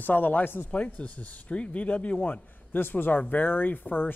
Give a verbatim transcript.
Saw the license plates. This is Street V W one. This was our very first